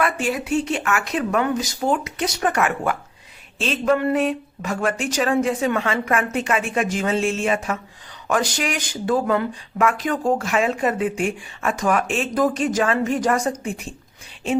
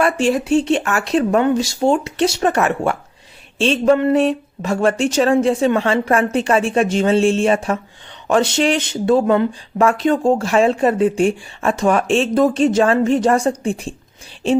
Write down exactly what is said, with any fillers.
बात यह थी कि आखिर बम विस्फोट किस प्रकार हुआ। एक बम ने भगवती चरण जैसे महान क्रांतिकारी का जीवन ले लिया था और शेष दो बम बाकियों को घायल कर देते अथवा एक दो की जान भी जा सकती थी। इन